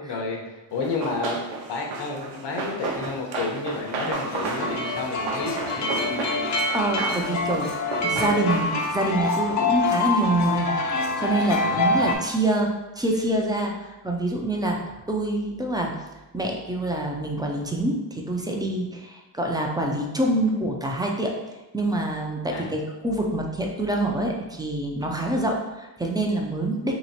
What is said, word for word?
Rồi, ủa nhưng mà bán bán tự nhiên một chuyện như vậy bán một chuyện thì sao mà biết? Ờ, bởi vì kiểu gia đình gia đình tôi cũng khá là nhiều người, cho nên là cũng là chia chia chia ra. Còn ví dụ như là tôi, tức là mẹ kêu là mình quản lý chính thì tôi sẽ đi gọi là quản lý chung của cả hai tiệm. Nhưng mà tại vì cái khu vực mà hiện tôi đang ở ấy thì nó khá là rộng, thế nên là mới định